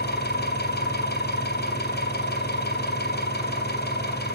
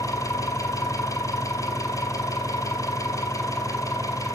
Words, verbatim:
(no speech)